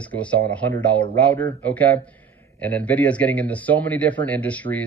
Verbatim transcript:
Cisco was selling a one hundred dollar router, okay? And NVIDIA is getting into so many different industries.